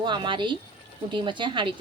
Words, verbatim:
আমার এই পুঁটি মাছের হাঁড়িতে